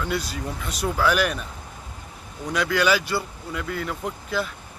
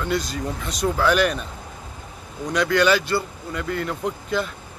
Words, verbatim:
نزي ومحسوب علينا ونبي الأجر ونبي نفكه